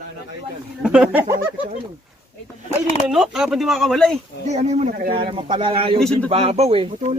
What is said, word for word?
Ay, ninunok. Kaya pa hindi makakawala eh. Hindi, ano mo na. Kaya naman pala yung babaw eh.